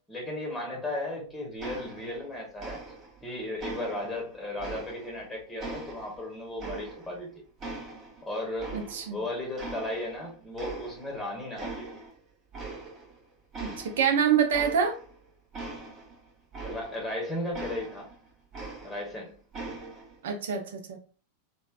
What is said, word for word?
लेकिन ये मान्यता है कि रियल रियल में ऐसा है कि एक बार राजा राजा पे किसी ने अटैक किया था तो वहाँ पर उन्होंने वो मणि छुपा दी थी। और अच्छा। वो वाली जो तलाई है ना, वो उसमें रानी नहाती थी। अच्छा, क्या नाम बताया था? रा, रायसेन का किला ही था, रायसेन। अच्छा अच्छा अच्छा।